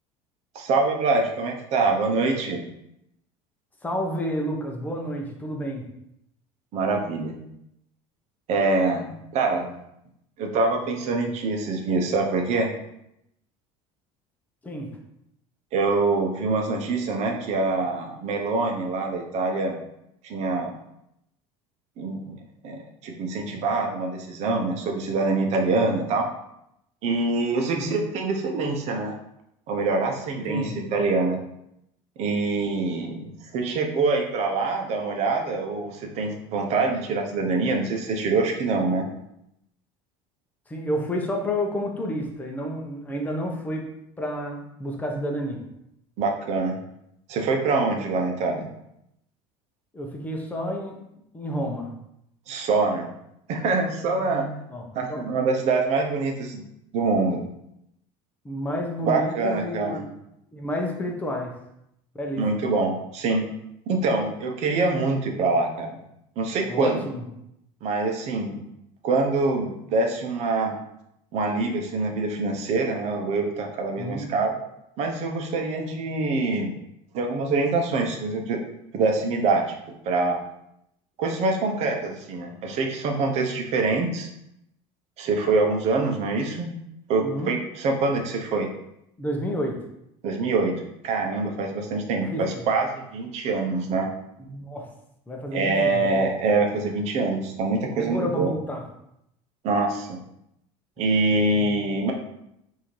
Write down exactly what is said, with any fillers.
Salve, Vlad, como é que tá? Boa noite. Salve, Lucas. Boa noite. Tudo bem? Maravilha. É, cara, eu tava pensando em ti esses dias, sabe por quê? Sim. Eu vi umas notícias, né, que a Meloni lá da Itália tinha, in- é, tipo, incentivado uma decisão, né, sobre cidadania italiana e tal. E eu sei que você tem descendência, né? Ou melhor, ascendência Sim. italiana. E você chegou aí pra lá, dar uma olhada, ou você tem vontade de tirar a cidadania? Não sei se você tirou, acho que não, né? Sim, eu fui só pra, como turista e não, ainda não fui para buscar cidadania. Bacana. Você foi pra onde lá na Itália? Eu fiquei só em, em Roma. Só, né? Só na, Ó, na- uma das cidades mais bonitas do mundo. mais bonitas Bacana, cara. e, e mais espirituais. Muito Belíssimo. bom. Sim. Então, eu queria muito ir pra lá, cara. Não sei quando, Ótimo. mas assim, quando desse uma, um alívio assim, na vida financeira, né? O euro tá cada vez mais Uhum. caro. Mas eu gostaria de, de algumas orientações, se você pudesse me dar, tipo, para coisas mais concretas, assim, né? Eu sei que são contextos diferentes. Você foi há alguns anos, não é isso? Foi, foi, Uhum. são quando que você foi? dois mil e oito. dois mil e oito. Caramba, faz bastante tempo. Faz Isso. quase vinte anos, né? Nossa, vai fazer vinte anos mesmo. É, é, vai fazer vinte anos. Então muita coisa Demorou para mudou. voltar. Nossa. E